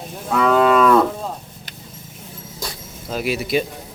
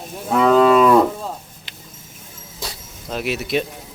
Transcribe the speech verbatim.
ಹಾಗೆ ಇದಕ್ಕೆ